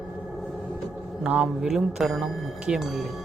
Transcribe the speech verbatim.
நாம் விழும் தருணம் முக்கியமில்லை.